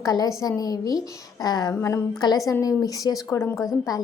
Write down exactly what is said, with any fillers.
colours అనేవి మనం colours అన్ని మిక్స్ చేసుకోవడం కోసం